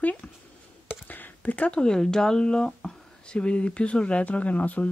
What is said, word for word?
qui. Peccato che il giallo si vede di più sul retro che non sul